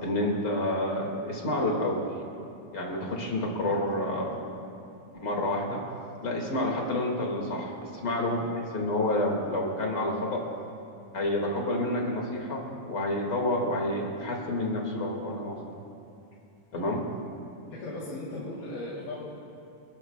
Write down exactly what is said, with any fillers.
ان انت اسمع له الاول، يعني ما تاخدش انت قرار آه، مره واحده، لا اسمع له حتى لو انت اللي صح، بس اسمع له بحيث ان هو لو لو كان على خطأ هيتقبل منك النصيحه وهيطور وهيتحسن من نفسه لو هو غلط. تمام. الفكره بس ان انت تقول